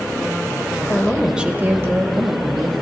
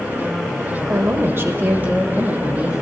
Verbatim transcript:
For a moment she feared the old woman would meet